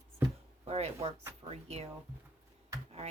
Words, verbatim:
where it works for you.